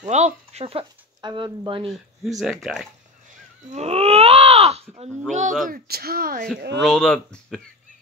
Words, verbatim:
Well, sure put. I wrote bunny. Who's that guy? Another time. Rolled up.